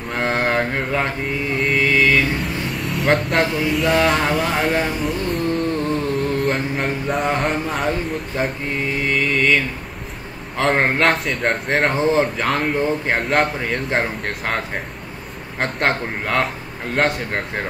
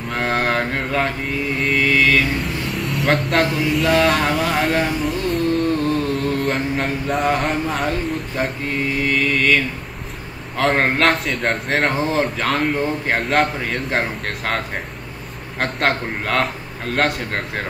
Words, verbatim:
Bismillahirrahmanirrahim. Wattaqullaha wa'lamu अन्नल्लाहा मअल मुत्तकीन। और अल्लाह से डरते रहो और जान लो कि अल्लाह परहेज़गारों के साथ है। अत्तकुल्लाह, अल्लाह से डरते रहो।